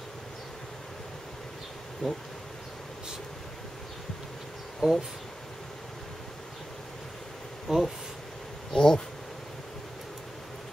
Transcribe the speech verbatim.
Op. Off. Off. Off.